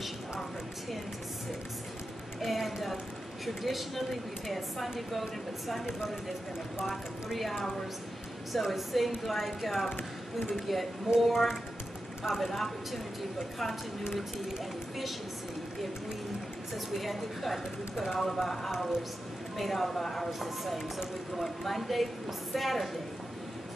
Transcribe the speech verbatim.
On from ten to six. And uh, traditionally we've had Sunday voting, but Sunday voting has been a block of three hours. So it seemed like um, we would get more of an opportunity for continuity and efficiency if we, since we had to cut, if we put all of our hours, made all of our hours the same. So we're going Monday through Saturday